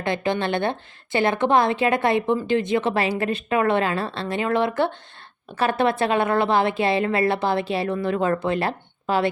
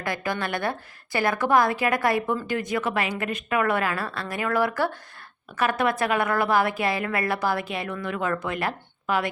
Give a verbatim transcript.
ഏറ്റവും നല്ലത്. ചിലർക്ക് പാവയ്ക്കയുടെ കയ്പും രുചിയൊക്കെ ഭയങ്കര ഇഷ്ടമുള്ളവരാണ്. അങ്ങനെയുള്ളവർക്ക് കറുത്ത പച്ച കളറുള്ള പാവയ്ക്കായാലും വെള്ള പാവയ്ക്കായാലും ഒന്നും ഒരു കുഴപ്പമില്ല. പാവയ്ക്ക